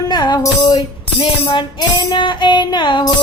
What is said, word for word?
ના હોય, મહેમાન એના એના હોય.